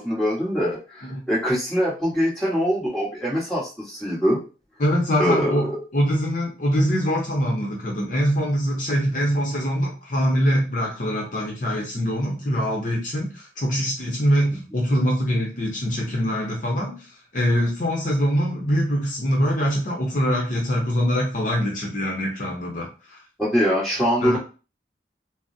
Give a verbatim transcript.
böldüm de. E, Christina Applegate'e ne oldu? O bir M S hastasıydı. Evet zaten ee, o, o dizinin o diziyi zor tamamladı kadın. En son dizi şey en son sezonda hamile bıraktılar hatta hikayesinde onu kilo aldığı için, çok şiştiği için ve oturması gerektiği için çekimlerde falan. Ee, son sezonun büyük bir kısmını böyle gerçekten oturarak, yatar uzanarak falan geçirdi yani ekranda da. Hadi ya şu anda evet.